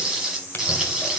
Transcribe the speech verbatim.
(no speech)